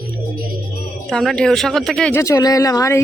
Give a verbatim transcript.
তো আমরা ঢেউসাগর থেকে এই যে চলে এলাম। আর এই